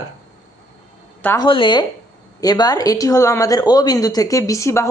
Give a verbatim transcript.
তাহলে এবার এটি হলো আমাদের ও বিন্দু থেকে বিসি বাহু